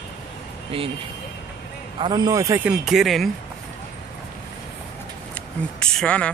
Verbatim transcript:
I mean, I don't know if I can get in. I'm trying to.